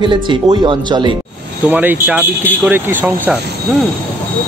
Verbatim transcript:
ফেলেছে ওই অঞ্চলে। তোমার এই চা বিক্রি করে কি সংসার? হুম